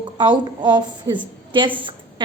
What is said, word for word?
out of his desk